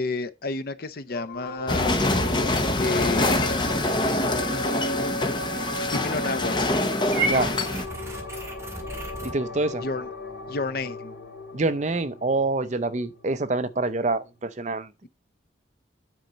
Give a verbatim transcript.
Eh, hay una que se llama eh, Ya. ¿Y te gustó esa? Your, Your Name. Your Name. Oh, yo la vi. Esa también es para llorar. Impresionante.